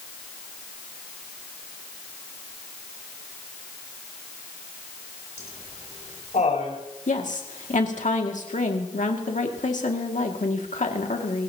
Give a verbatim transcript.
Amen. Yes, and tying a string round the right place on your leg when you've cut an artery.